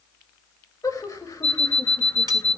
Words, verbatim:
(no speech)